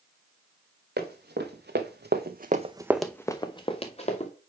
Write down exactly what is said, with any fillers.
(no speech)